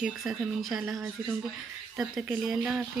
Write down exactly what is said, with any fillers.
के साथ हम इंशाल्लाह हाजिर होंगे। तब तक के लिए अल्लाह हाफ़िज़।